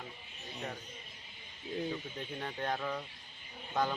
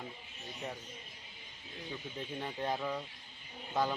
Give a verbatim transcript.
চোখে দেখি না, তো আরো ভালো